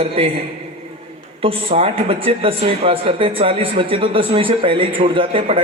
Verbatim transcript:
करते हैं तो साठ बच्चे दसवीं पास करते हैं, चालीस बच्चे तो दसवीं से पहले ही छोड़ जाते हैं पढ़ाई।